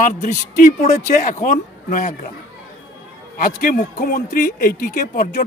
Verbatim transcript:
আর দৃষ্টি পড়েছে এখন নয়াগ্রামে। আজকে মুখ্যমন্ত্রী এইটিকে পর্যটন